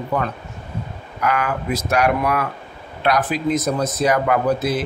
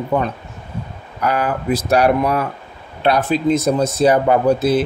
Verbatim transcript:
પણ આ વિસ્તારમાં ટ્રાફિકની સમસ્યા બાબતે